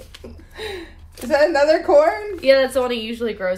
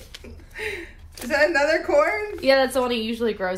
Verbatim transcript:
Is that another corn? Yeah, that's the one he usually grows.